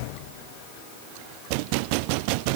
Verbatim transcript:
(no speech)